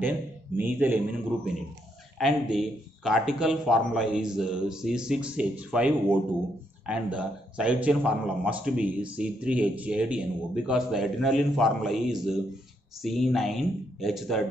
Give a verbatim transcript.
then mesalamine group in it. And the cortical formula is uh, C six H five O two, and the side chain formula must be C three H eight N O, because the adrenaline formula is uh, C nine H thirty.